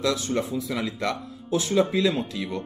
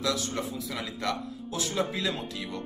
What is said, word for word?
sulla funzionalità o sull'appeal emotivo.